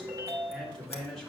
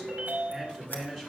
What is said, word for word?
and to banish